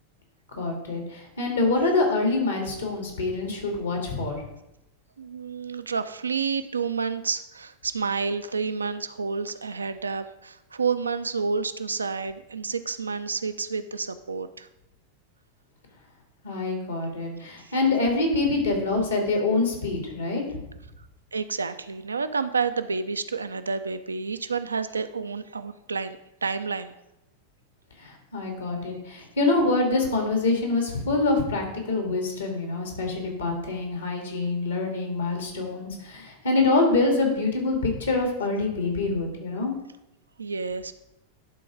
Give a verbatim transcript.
Got it. And what are the early milestones parents should watch for? Mm, roughly two months smile, three months holds a head up, four months rolls to side, and six months sits with the support. I got it. And every baby develops at their own speed, right? Exactly. Never compare the babies to another baby. Each one has their own outline timeline. I got it. You know what? This conversation was full of practical wisdom, you know, especially bathing, hygiene, learning, milestones. And it all builds a beautiful picture of early babyhood, you know. Yes.